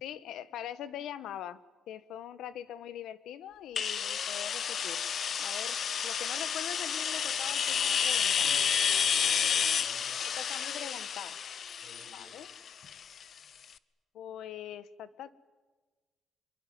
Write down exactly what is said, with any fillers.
Sí, eh, para eso te llamaba, que fue un ratito muy divertido y me gustaría repetir. A ver, lo que no recuerdo es a quién le tocaba el turno de preguntar. Me toca a mí preguntar, ¿vale? Pues, ta, ta,